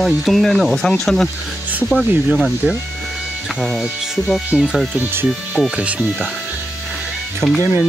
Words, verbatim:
이 동네는 어상천은 수박이 유명한데요. 자, 수박 농사를 좀 짓고 계십니다. 경계면